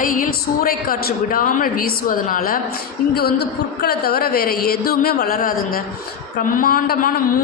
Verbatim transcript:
கையில் சூறைக்காற்று விடாமல் வீசுவதனால இங்கே வந்து புற்களை தவிர வேறு எதுவுமே வளராதுங்க. பிரம்மாண்டமான மூ